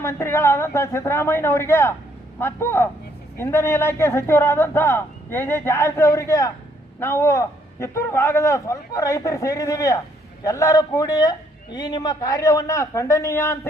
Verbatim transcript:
ಮಂತ್ರಿಗಳಾದಂತಹ ಸಿದ್ದರಾಮಯ್ಯನವರಿಗೆ ಮತ್ತು ಇಂಧನ ಇಲಾಖೆ ಸಚಿವರಾದಂತಹ ಜೆ ಜೆ ಜಾರ್ಜ್ ಅವರಿಗೆ ನಾವು ಕಿತ್ತೂರು ಭಾಗದ ಸ್ವಲ್ಪ ರೈತರು ಸೇರಿದ್ದೀವಿ. ಎಲ್ಲರೂ ಕೂಡಿ ಈ ನಿಮ್ಮ ಕಾರ್ಯವನ್ನ ಖಂಡನೀಯ ಅಂತ